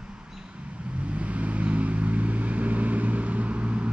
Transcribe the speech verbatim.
(no speech)